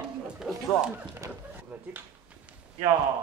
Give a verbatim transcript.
So, über Tipp. Ja.